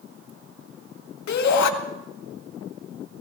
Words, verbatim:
(no speech)